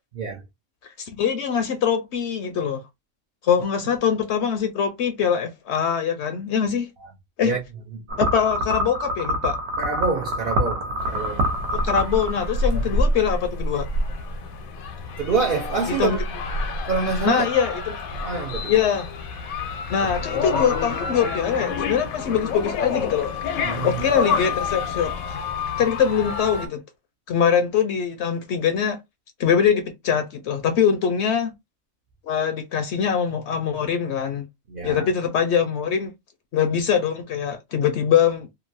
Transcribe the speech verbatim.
Iya. Setidaknya dia ngasih trofi gitu loh. Kalau nggak salah tahun pertama ngasih trofi Piala F A ya kan? Ya nggak sih? Eh, Iya. apa Carabao Cup ya lupa. Karabau, Mas, Karabau. Karabau. Oh, Carabao. Nah, terus yang kedua Piala apa tuh kedua? Kedua F A sih Di tahun nggak, ke- kalau nggak salah Nah, iya itu. F A yang kedua. Iya. Nah, kan itu dua tahun dua piala ya. Sebenarnya masih bagus-bagus aja gitu loh. Oke lah Liga Intersexual. Kan kita belum tahu gitu. Kemarin tuh di tahun ketiganya tiba-tiba dia dipecat gitu loh. Tapi untungnya eh, dikasihnya sama Amorim kan. Ya Iya. tapi tetap aja Amorim nggak bisa dong kayak tiba-tiba